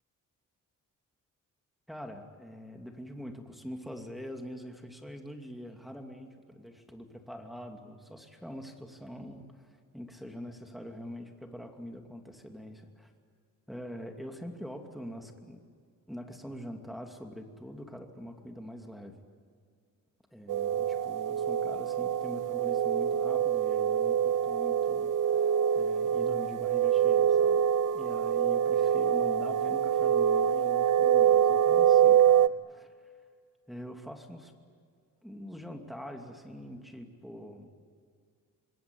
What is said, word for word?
Cara, é, depende muito. Eu costumo fazer as minhas refeições no dia. Raramente eu deixo tudo preparado, só se tiver uma situação em que seja necessário realmente preparar a comida com antecedência. É, eu sempre opto nas- na questão do jantar, sobretudo, cara, por uma comida mais leve. É, tipo, eu sou um cara assim que tem um metabolismo muito rápido e aí eu não curto muito é, ir dormir de barriga cheia, sabe? E aí eu prefiro mandar ver no café da manhã e à noite comer menos. Então, assim, cara, é, eu faço uns, uns jantares assim, tipo.